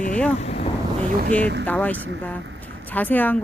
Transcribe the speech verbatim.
예요. 네, 여기에 나와 있습니다. 자세한